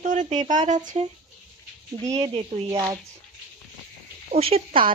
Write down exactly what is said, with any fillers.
তোর দেবার আছে দিয়ে দে তুই আজ। ও সে তার